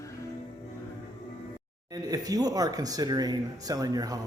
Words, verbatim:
And if you are considering selling your home,